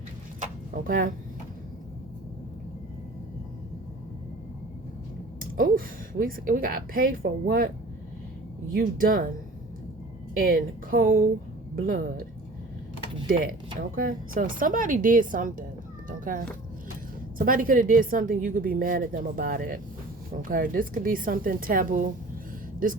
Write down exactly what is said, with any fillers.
Okay. Oof, we, we got paid for what you've done in cold blood debt. Okay, so somebody did something. Okay, somebody could have did something. You could be mad at them about it. Okay, this could be something taboo. This